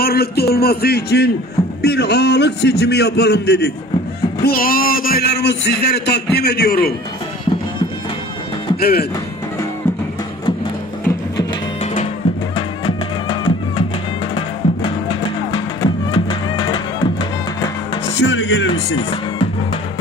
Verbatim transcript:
Varlıkta olması için bir ağalık seçimi yapalım dedik. Bu ağa adaylarımızı sizlere takdim ediyorum. Evet. Şöyle gelir misiniz?